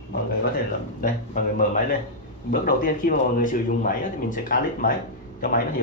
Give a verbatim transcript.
Mọi người có thể làm đây, mọi người mở máy lên. Bước đầu tiên khi mà mọi người sử dụng máy thì mình sẽ calibrate máy cho máy nó hiểu